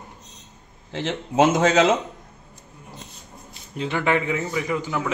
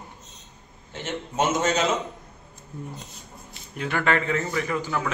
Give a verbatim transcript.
এই যে বন্ধ হয়ে গেল। जितना टाइट करेंगे प्रेशर उतना